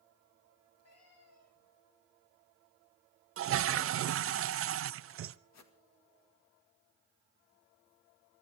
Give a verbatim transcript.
(no speech)